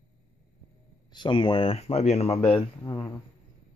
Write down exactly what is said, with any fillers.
Somewhere. Might be under my bed. I don't know.